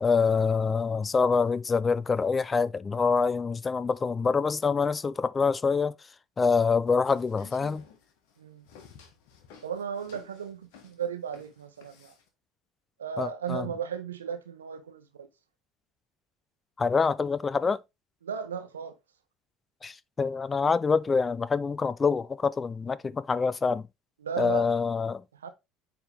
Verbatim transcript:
آه سواء بقى بيتزا برجر أي حاجة، اللي هو يعني مش دايما بطلب من بره، بس لما نفسي بتروح لها شوية آه بروح أجيبها، فاهم. مم. طب انا هقول لك حاجه ممكن تكون غريبه عليك مثلا يعني. آه، آه انا ما آه. بحبش الاكل ان هو يكون سبايسي. حراق، هتحب الأكل حراق؟ لا لا خالص. أنا عادي باكله يعني، بحبه، ممكن أطلبه، ممكن أطلب إن الأكل يكون حراق فعلا. لا لا، آه. حق.